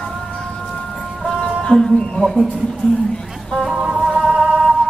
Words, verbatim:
มันหุ่นหัวไปทุกที่